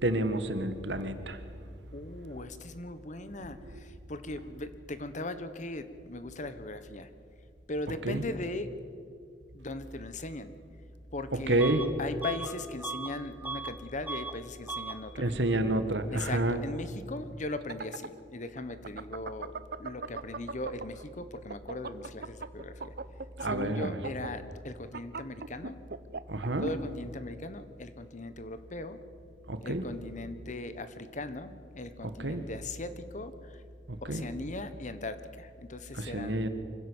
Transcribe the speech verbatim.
tenemos en el planeta. Uh, esta es muy buena, porque te contaba yo que me gusta la geografía, pero depende okay. de dónde te lo enseñan, porque okay. hay países que enseñan una cantidad y hay países que enseñan otra. Enseñan otra. Exacto. Ajá. En México yo lo aprendí así, y déjame te digo lo que aprendí yo en México, porque me acuerdo de mis clases de geografía. A ver, yo, a ver. Era el continente americano, Ajá. todo el continente americano, el continente europeo, okay. el continente africano, el continente okay. asiático, okay. Oceanía y Antártica. Entonces Oceanía. eran